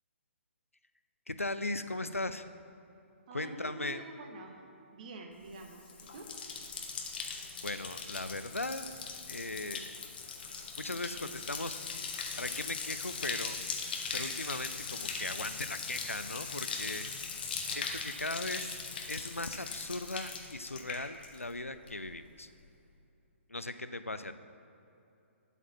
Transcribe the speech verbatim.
¿Qué tal, Liz? ¿Cómo estás? Cuéntame. Hola, bueno, bien, digamos. ¿Y tú? Bueno, la verdad, eh, muchas veces contestamos, ¿para qué me quejo? Pero, pero últimamente como que aguante la queja, ¿no? Porque siento que cada vez es más absurda y surreal la vida que vivimos. No sé qué te pase a ti.